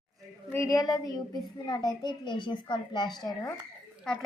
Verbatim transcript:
వీడియోలో అది చూపిస్తున్నట్టయితే ఇట్లా వేసేసుకోవాలి ప్లాస్టర్. అట్లా